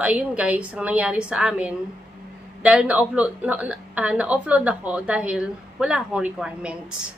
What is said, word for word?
Ayun guys, ang nangyari sa amin, dahil na-offload na, uh, na-offload ako dahil wala akong requirements.